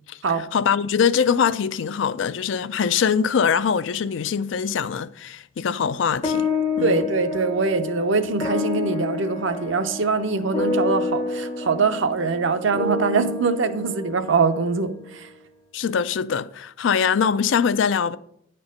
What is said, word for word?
好，好吧，我觉得这个话题挺好的，就是很深刻，然后我觉得是女性分享的一个好话题。对嗯，对对，我也觉得，我也挺开心跟你聊这个话题，然后希望你以后能找到好好的好人，然后这样的话，大家都能在公司里边儿好好工作。是的，是的，好呀，那我们下回再聊吧。